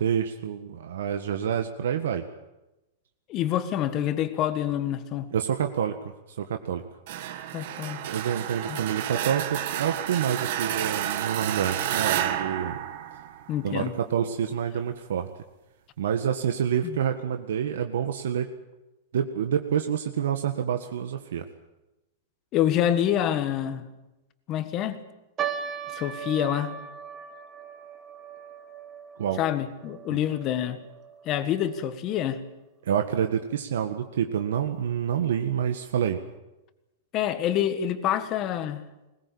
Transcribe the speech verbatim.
texto, as Josés, por aí vai. E você, Matheus, é de qual denominação? Eu sou católico, sou católico. Católico. Eu venho de família católica, acho que mais aqui na verdade. O catolicismo ainda é muito forte. Mas assim, esse livro que eu recomendei é bom você ler depois que você tiver uma certa base de filosofia. Eu já li a... Como é que é? Sofia lá. Qual? Sabe? O livro da... É a vida de Sofia? Eu acredito que sim, algo do tipo. Eu não, não li, mas falei. É, ele, ele passa